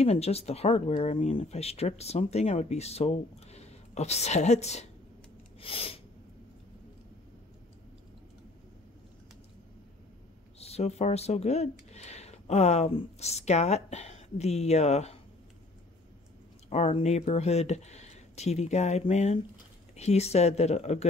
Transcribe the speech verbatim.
Even just the hardware, I mean, if I stripped something, I would be so upset. So far, so good. Um, Scott, the, uh, our neighborhood T V guide man, he said that a, a good